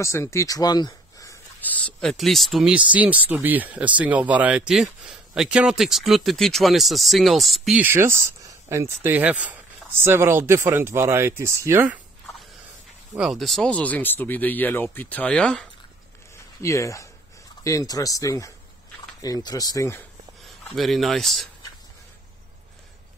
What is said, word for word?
and each one, at least to me, seems to be a single variety. I cannot exclude that each one is a single species and they have several different varieties here. Well, this also seems to be the yellow pitaya. Yeah, interesting, interesting, very nice.